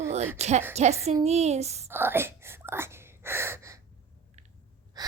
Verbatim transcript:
Oi, ke- kesin değiliz. Ay, ay.